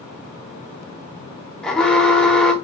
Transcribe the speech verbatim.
(no speech)